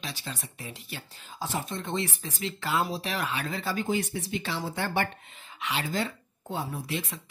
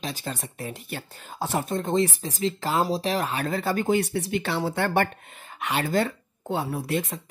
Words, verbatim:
Touch कर सकते हैं, ठीक है। और सॉफ्टवेयर का कोई स्पेसिफिक काम होता है और हार्डवेयर का भी कोई स्पेसिफिक काम होता है, बट हार्डवेयर को हम लोग देख सकते हैं